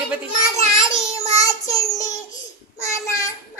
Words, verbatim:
మా డాడీ మా చెల్లి మా